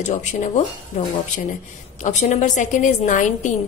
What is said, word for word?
जो ऑप्शन है वो रॉन्ग ऑप्शन है। Option number second is nineteen